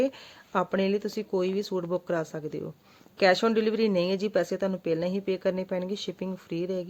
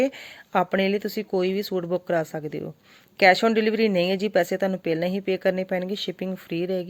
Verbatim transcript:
ਆਪਣੇ ਲਈ ਤੁਸੀਂ ਕੋਈ ਵੀ ਸੂਟ ਬੁੱਕ ਕਰਾ ਸਕਦੇ ਹੋ। ਕੈਸ਼ ਔਨ ਡਿਲੀਵਰੀ ਨਹੀਂ ਹੈ ਜੀ, ਪੈਸੇ ਤੁਹਾਨੂੰ ਪਹਿਲਾਂ ਹੀ ਪੇ ਕਰਨੇ ਪੈਣਗੇ। ਸ਼ਿਪਿੰਗ ਫ੍ਰੀ ਰਹੇਗੀ।